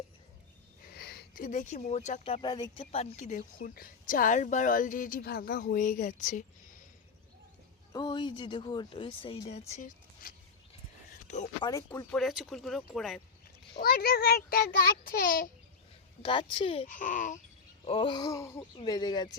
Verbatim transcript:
দেখি মৌচাকটা আপনারা দেখতে পান কি, দেখুন চারবার অলরেডি ভাঙা হয়ে গেছে। ওই যে দেখুন ওই সাইডে আছে, তো অনেক কুল পড়ে আছে, কুলগুলো কোড়ায়। ওই দেখো একটা গাছে গাছে হ্যাঁ ও বেঁধে গেছে।